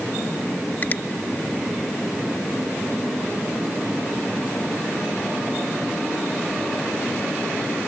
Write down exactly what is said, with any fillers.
(no speech)